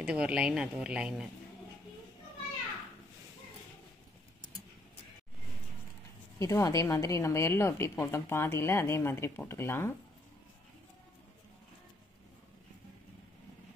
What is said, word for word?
இது ஒரு லைன், அது ஒரு லைன். இதுவும் அதே மாதிரி நம்ம எல்லோ எப்படி போட்டோம் பாதியில் அதே மாதிரி போட்டுக்கலாம்.